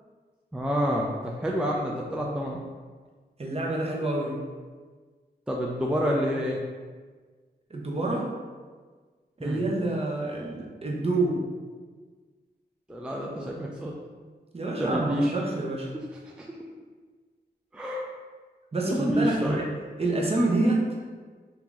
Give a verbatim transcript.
اه طب حلو يا عم، انت بتلعب دومنة. اللعبة دي حلوة قوي. طب الدوبارة اللي هي ايه؟ الدبارة اللي هي امم ال- ال- الدو. لا ده انت شكلك صوت. يا انت باشا ما بيبليش. بهزرش يا باشا. بس خد بيبليش بالك طيب. ان الاسامي ديت